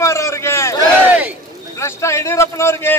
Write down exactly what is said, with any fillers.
ಅವರಿಗೆ ಭ್ರಷ್ಟ ಯಡಿಯೂರಪ್ಪನವರಿಗೆ